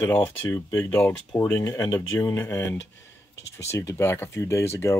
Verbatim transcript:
it off to Big Dog's porting end of June and just received it back a few days ago.